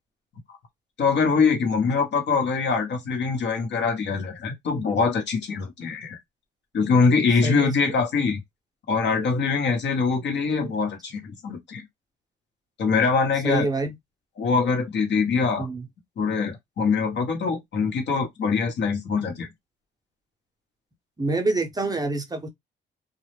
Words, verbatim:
तो अगर वही है कि मम्मी पापा को अगर ये आर्ट ऑफ लिविंग ज्वाइन करा दिया जाए तो बहुत अच्छी चीज होती है ये। क्योंकि उनकी एज भी सही है होती है सही। काफी। और आर्ट ऑफ लिविंग ऐसे लोगों के लिए बहुत अच्छी हेल्पफुल होती है। तो मेरा मानना है कि सही यार है भाई। वो अगर दे दे दिया हम्म। थोड़े मम्मी पापा को तो उनकी तो बढ़िया लाइफ हो जाती है। मैं भी देखता हूँ यार इसका कुछ